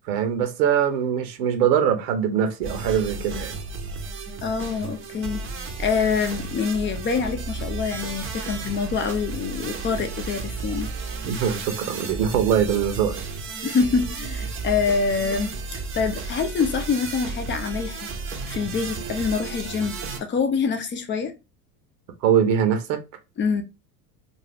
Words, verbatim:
فاهم؟ بس آه، مش مش بدرب حد بنفسي او حاجه زي كده يعني. اه، اوكي. آه يعني باين عليك ما شاء الله، يعني بتفهم في الموضوع قوي وقارئ ودارس يعني. شكرا جدا والله، ده من ذوقك. آه طيب، هل تنصحني مثلا حاجة أعملها في البيت قبل ما أروح الجيم أقوي بيها نفسي شوية؟ تقوي بيها نفسك؟ امم